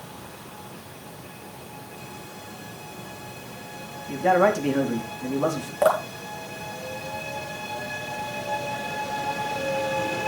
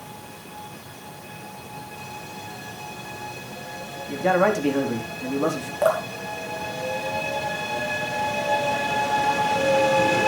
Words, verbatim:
You've got a right to be hungry, and you mustn't...